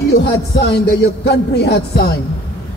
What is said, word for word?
you had signed, that your country had signed.